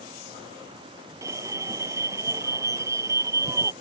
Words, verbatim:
(no speech)